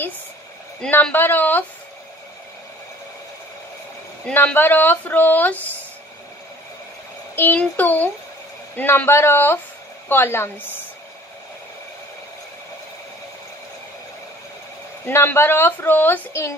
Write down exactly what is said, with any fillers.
is number of number of rows into number of columns. Number of rows into